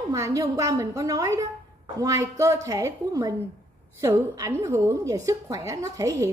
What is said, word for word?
mà như hôm qua mình có nói đó, ngoài cơ thể của mình, sự ảnh hưởng về sức khỏe nó thể hiện